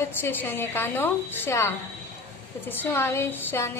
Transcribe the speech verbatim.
છે શને કાનો શા, પછી શું આવે? શાને